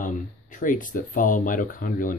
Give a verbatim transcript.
um, traits that follow mitochondrial